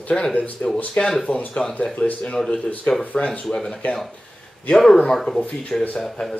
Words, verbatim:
Alternatives, it will scan the phone's contact list in order to discover friends who have an account. The other remarkable feature this app has